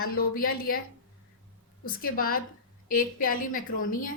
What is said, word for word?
लोबिया लिया है, उसके बाद एक प्याली मैक्रोनी है,